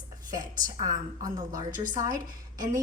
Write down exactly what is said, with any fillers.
fit um, on the larger side, and they